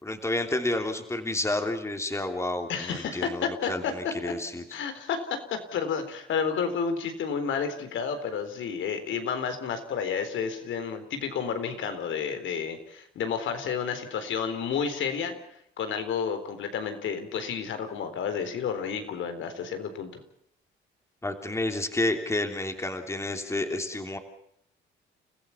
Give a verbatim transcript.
pronto había entendido algo súper bizarro y yo decía, wow, no entiendo lo que Aldo me quiere decir. Perdón, a lo mejor fue un chiste muy mal explicado, pero sí, eh, eh, va más, más por allá. Eso es em, típico humor mexicano de, de, de mofarse de una situación muy seria con algo completamente, pues sí, bizarro, como acabas de decir, o ridículo en- hasta cierto punto. Aparte me dices que, que el mexicano tiene este, este humor.